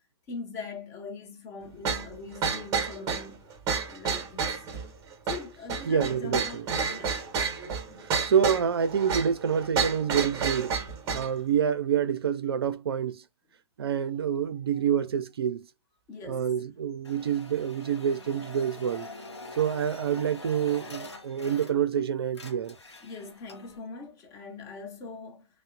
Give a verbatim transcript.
things that uh, he's from is uh, he's doing something like this. So uh, give Yeah, an example. definitely. Yeah. So uh, I think today's conversation is very good. Uh, we are we are discussed a lot of points and uh, degree versus skills, uh, Yes. which is be- which is based in today's world. So I, I would like to uh, end the conversation at here. Yes. Thank you so much. And I also